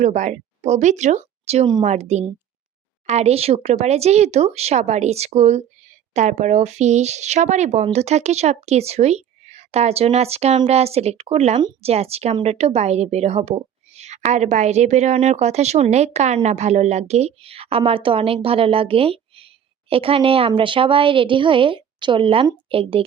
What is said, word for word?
শুক্রবার পবিত্র জুম্মার দিন। আর এই শুক্রবারে যেহেতু সবার স্কুল, তারপর অফিস, সবারই বন্ধ থাকে সব কিছুই, তার জন্য আজকে আমরা সিলেক্ট করলাম যে আজকে আমরা একটু বাইরে বের হব। আর বাইরে বেরোনোর কথা শুনলে কার না ভালো লাগে, আমার তো অনেক ভালো লাগে। এখানে আমরা সবাই রেডি হয়ে চললাম একদিকে